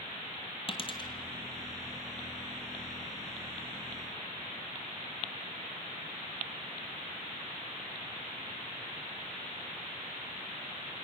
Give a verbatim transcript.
(no speech)